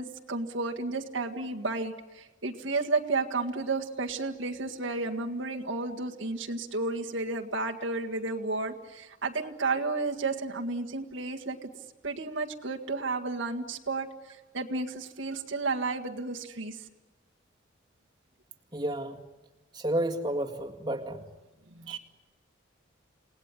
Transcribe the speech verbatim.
Comfort in just every bite. It feels like we have come to those special places where you're remembering all those ancient stories where they have battled, where they war. I think Cairo is just an amazing place. Like it's pretty much good to have a lunch spot that makes us feel still alive with the histories. Yeah, Shiro is powerful, but uh,